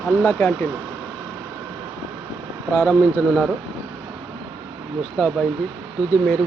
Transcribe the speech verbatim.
అన్న క్యాంటీన్ ప్రారంభించనున్నారు. ముస్తాబైంది తుది మెరుగు